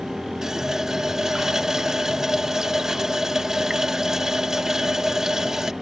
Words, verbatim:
(no speech)